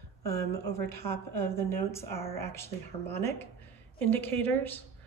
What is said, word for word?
Um, over top of the notes are actually harmonic indicators.